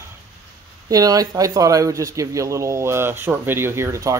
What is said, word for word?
you know, I, I thought I would just give you a little uh, short video here to talk